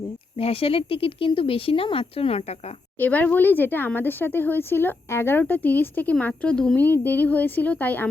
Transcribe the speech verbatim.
ভ্যাসেলের ticket কিন্তু বেশি না, মাত্র ন টাকা। এবার বলি যেটা আমাদের সাথে হয়েছিল, এগারোটা তিরিশ থেকে মাত্র দু মিনিট দেরি হয়েছিল, তাই